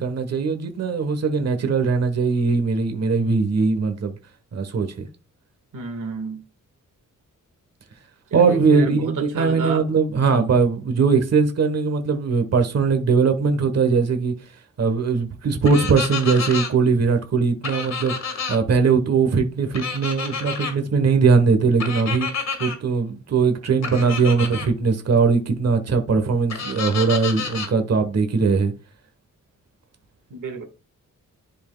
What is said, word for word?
करना चाहिए और जितना हो सके नेचुरल रहना चाहिए, यही मेरी मेरा भी यही मतलब अ, सोच है। हम्म। और चलिए ये खैर, ये बहुत देखा अच्छा है लगा। मैंने मतलब, हाँ, प- जो एक्सरसाइज करने के मतलब पर्सनल एक डेवलपमेंट होता है, जैसे कि स्पोर्ट्स पर्सन जैसे कि कोहली, विराट कोहली इतना मतलब अ, पहले उत- वो फिटने फिटने उतना फिटनेस में नहीं ध्यान देते, लेकिन अभी वो तो तो एक ट्रेंड बना दिया उन्होंने फिटनेस का, और ये कितना अच्छा परफॉर्मेंस हो रहा है उनका, तो आप देख ही रहे हैं। बिल्कुल।